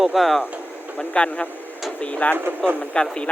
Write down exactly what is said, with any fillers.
ก็เหมือนกันครับสี่ล้านต้นๆเหมือนกันสี่